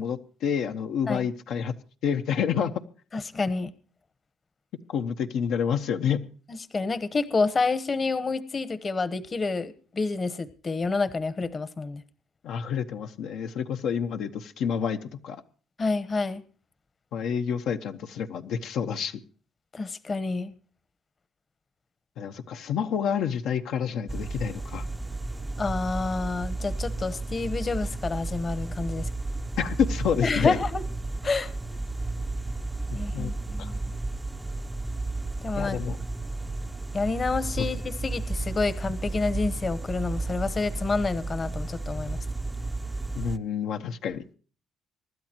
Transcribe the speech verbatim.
戻って、あの、はい。UberEats 開発してみたいな、確かに。結構無敵になれますよね。確かになんか結構最初に思いついとけばできるビジネスって世の中に溢れてますもんね。溢れてますね。それこそ今で言うとスキマバイトとか、はいはい。まあ、営業さえちゃんとすればできそうだし。確かに。あでもそっか、スマホがある時代からじゃないとできないのか。あー、じゃあちょっとスティーブ・ジョブスから始まる感じですか？そうですね。そうか。いや、でもなんか、も、やり直ししすぎてすごい完璧な人生を送るのもそれはそれでつまんないのかなともちょっと思いました。うん、まあ確かに。